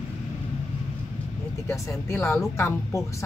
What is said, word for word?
Ini tiga sentimeter. Lalu kampuh